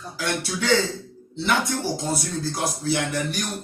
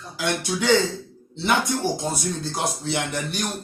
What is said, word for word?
And today, nothing will consume you because we are in the new